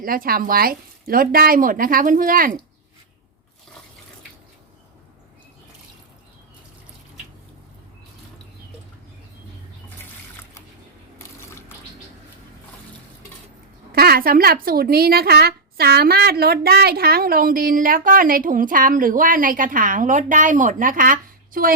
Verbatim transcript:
แล้วชำไว้ลดได้หมดนะคะเพื่อนๆค่ะสำหรับสูตรนี้นะคะสามารถลดได้ทั้งลงดินแล้วก็ในถุงชำหรือว่าในกระถางลดได้หมดนะคะช่วย